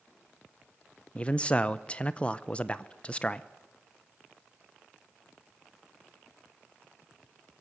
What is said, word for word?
Even so, ten o'clock was about to strike.